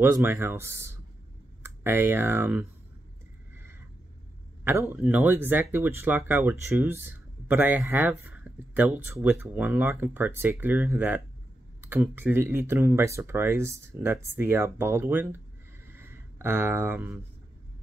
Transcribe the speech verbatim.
was my house. I um I don't know exactly which lock I would choose, but I have dealt with one lock in particular that completely threw me by surprise. That's the uh, Baldwin. Um,